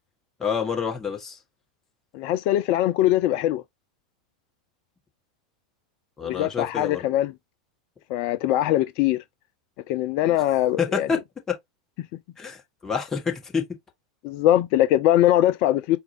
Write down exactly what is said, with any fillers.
اه مرة واحدة بس. انا حاسس ان ألف في العالم كله دي هتبقى حلوه، مش انا بدفع شايف كده حاجه برضه. كمان، فتبقى احلى بكتير. لكن ان انا يعني تبقى احلى كتير. بالظبط، لكن بقى ان انا اقعد ادفع بفلوس